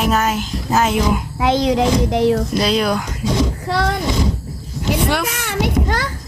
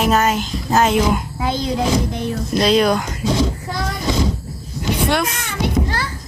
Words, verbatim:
ง่ายได้อยู่ได้อยู่ได้อยู่ได้อยู่ได้อยู่เคิร์นเห็นไหมไม่เคิร์น